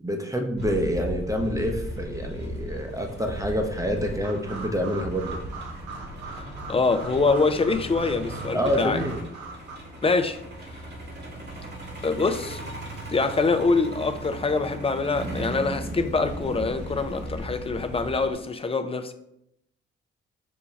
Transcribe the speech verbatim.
بتحب يعني تعمل ايه في يعني اكتر حاجة في حياتك يعني بتحب تعملها برضو؟ اه، هو هو شبيه شوية بالسؤال اه بتاعك. شبيه. ماشي. بص، يعني خلينا نقول اكتر حاجة بحب اعملها، يعني انا هسكيب بقى الكورة، يعني الكورة من اكتر الحاجات اللي بحب اعملها قوي، بس مش هجاوب نفسي.